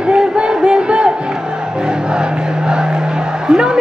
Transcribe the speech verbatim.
Never, never. No.